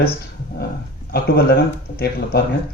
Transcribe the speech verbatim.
Best uh, October eleventh theatre la paarenga.